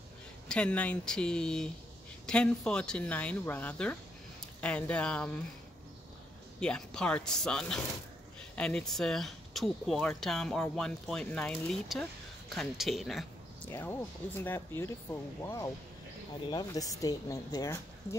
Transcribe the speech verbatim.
ten ninety, ten forty-nine rather, and um, yeah, part Sun, and it's a two quart um, or one point nine liter container. Yeah, oh, isn't that beautiful? Wow, I love the statement there. Yeah.